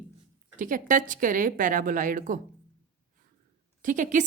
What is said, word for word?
ठीक है, टच करे पैराबोलॉइड को। ठीक है, किस